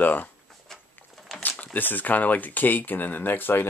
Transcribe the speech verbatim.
Uh, this is kind of like the cake, and then the next item